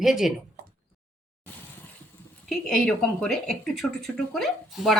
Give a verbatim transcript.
ভেজে নেব। ঠিক এই রকম করে একটু ছোট ছোট করে বড়া